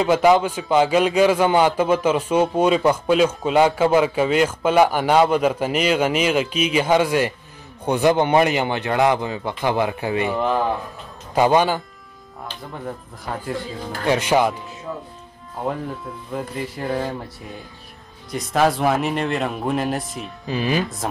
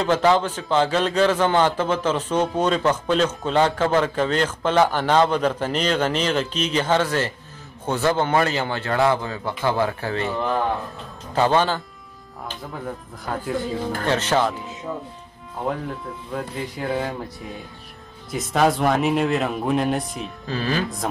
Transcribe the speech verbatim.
بتا به سي پاگل ګرځم ته به تر څو پورې په خپل ښکلا کبر کوې خپله انا به درته نیغه نیغه کیږي هر ځای خو زه به مړ یم جړا به مې په قبر کوې تابانه زه به درته د خاطر شعرونه ارشاد اول درته دوه درې شعره وایم چې چې ستا ځواني نه وي رنګونه نه سي